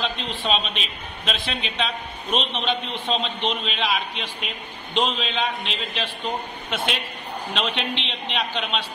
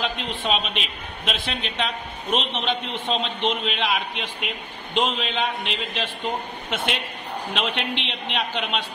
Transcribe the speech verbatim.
नवरात्री उत्सवामध्ये दर्शन घेतात। रोज नवरात्री उत्सवामध्ये दोन वेळा आरती असते, दोन वेळा नैवेद्य असतो, तसेच नवचंडी यज्ञ कर्म असते।